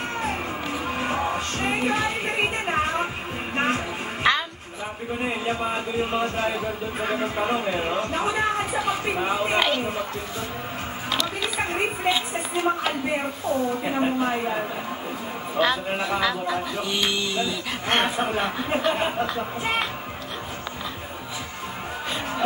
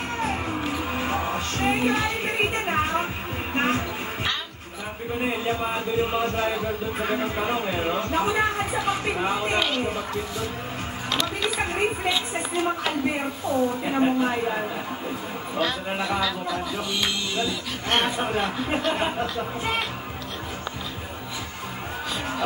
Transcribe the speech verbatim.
Sabi ko na eh, llamado yung mga driver doon sa ganong tanong eh, no? Naunahan sa pagpindot eh. Naunahan sa pagpindot. Mabilis ang reflexes ni Mang Alberto. Tinan mo nga yan. O, saan na nakahagwa pa, Jo? Asap lang.